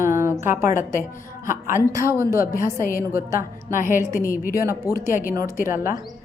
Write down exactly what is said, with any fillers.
ಕಾಪಾಡುತ್ತೆ. ಅಂಥ ಒಂದು ಅಭ್ಯಾಸ ಏನು ಗೊತ್ತಾ? ನಾನು ಹೇಳ್ತೀನಿ, ಈ ವಿಡಿಯೋನ ಪೂರ್ತಿಯಾಗಿ ನೋಡ್ತಿರಲ್ಲ.